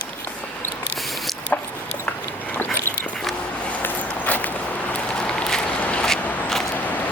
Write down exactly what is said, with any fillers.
(no speech)